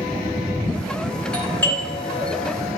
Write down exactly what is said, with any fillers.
(no speech)